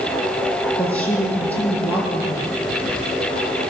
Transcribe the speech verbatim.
But she will continue walking with him.